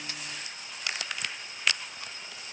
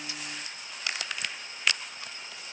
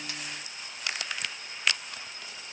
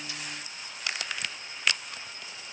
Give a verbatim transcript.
(no speech)